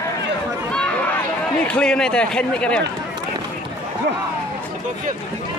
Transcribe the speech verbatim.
นี่เคลียร์ในแต่เข็นไม่กันเลย